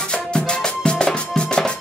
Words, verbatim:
(no speech)